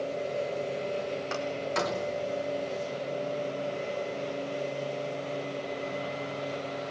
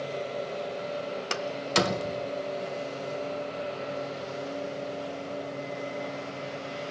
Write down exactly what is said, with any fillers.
(no speech)